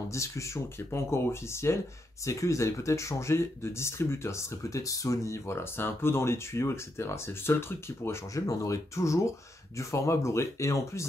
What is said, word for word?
en discussion qui n'est pas encore officielle, c'est qu'ils allaient peut-être changer de distributeur. Ce serait peut-être Sony, voilà, c'est un peu dans les tuyaux, et cetera. C'est le seul truc qui pourrait changer, mais on aurait toujours du format Blu-ray. Et en plus,